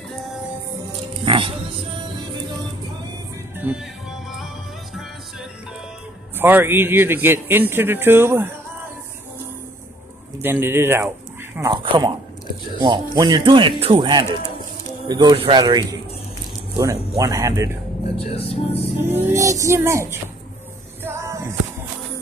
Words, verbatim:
Far easier to get into the tube than it is out. Oh, come on. Well, when you're doing it two-handed, it goes rather easy. Doing it one-handed, let's imagine.